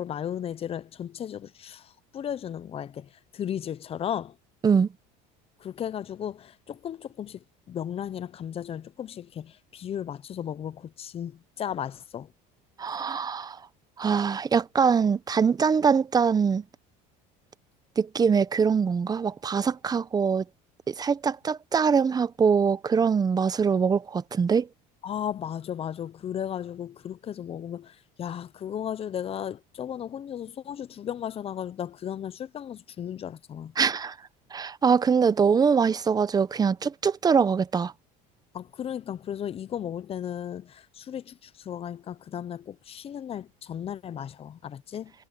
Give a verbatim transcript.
마요네즈를 전체적으로 쭉 뿌려주는 거야. 이렇게 드리즐처럼. 응. 그렇게 해가지고 조금 조금씩 명란이랑 감자전을 조금씩 이렇게 비율 맞춰서 먹으면 그거 진짜 맛있어. 아, 약간 단짠단짠 느낌의 그런 건가? 막 바삭하고 살짝 짭짜름하고 그런 맛으로 먹을 것 같은데? 아, 맞아, 맞아. 그래가지고 그렇게 해서 먹으면 야, 그거 가지고 내가 저번에 혼자서 소주 두 병 마셔놔가지고 나 그 다음날 술병 나서 죽는 줄 알았잖아. 아, 근데 너무 맛있어가지고 그냥 쭉쭉 들어가겠다. 아, 그러니까 그래서 이거 먹을 때는 술이 쭉쭉 들어가니까 그 다음날 꼭 쉬는 날 전날에 마셔. 알았지?